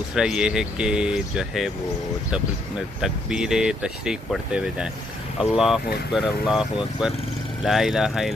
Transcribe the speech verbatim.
दूसरा ये है कि जो है वो तकबीर तशरीक पढ़ते हुए जाएं, अल्लाहु अकबर अल्लाहु अकबर ला इलाहा